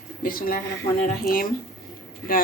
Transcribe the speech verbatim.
বিসমিল্লাহির রহমানির রহিম।